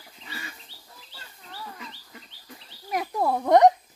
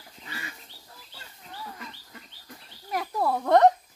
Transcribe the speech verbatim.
mẹ tổ với